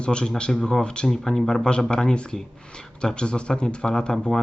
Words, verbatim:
złożyć naszej wychowawczyni pani Barbarze Baranieckiej, która przez ostatnie dwa lata była